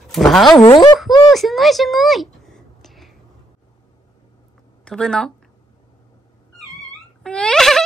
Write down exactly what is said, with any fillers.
わお、おー、すごいすごい。飛ぶの？